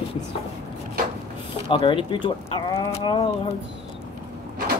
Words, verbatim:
Okay, ready? Three, two, one. Oh, it hurts.